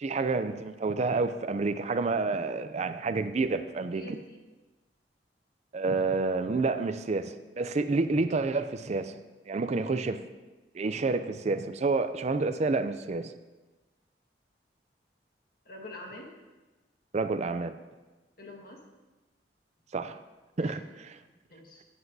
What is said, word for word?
في حاجة أنت مفوتاها أوي في أمريكا، حاجة ما يعني حاجة كبيرة في أمريكا. مم. آه لا مش سياسي، بس ليه ليه تيار في السياسة، يعني ممكن يخش في يشارك في السياسة، بس هو شغلانته الأساسية لا مش سياسي. رجل أعمال. رجل أعمال. إيلون ماسك. صح. ماشي.